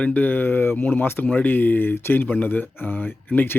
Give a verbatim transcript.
ரெண்டு மூணு மாதத்துக்கு முன்னாடி சேஞ்ச் பண்ணது, இன்றைக்கி